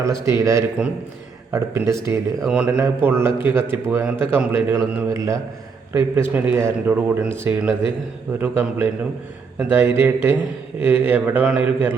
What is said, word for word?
ഉള്ള സ്റ്റീലായിരിക്കും അടുപ്പിൻ്റെ സ്റ്റീല്. അതുകൊണ്ട് തന്നെ പൊള്ളക്ക് കത്തിപ്പോവുക അങ്ങനത്തെ കംപ്ലൈൻറ്റുകളൊന്നും വരില്ല. റീപ്ലേസ്മെൻറ്റ് ഗ്യാരൻറ്റിയോട് കൂടിയാണ് ചെയ്യുന്നത്. ഒരു കംപ്ലൈൻറ്റും ധൈര്യമായിട്ട് എവിടെ വേണമെങ്കിലും കേരള